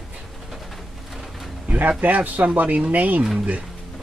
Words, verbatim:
You have to have somebody named